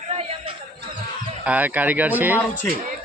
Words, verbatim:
આ કારીગર છે